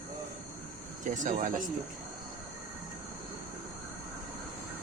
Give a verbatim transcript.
Kesa wala stick.